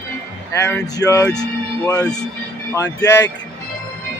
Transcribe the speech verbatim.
Aaron Judge was on deck.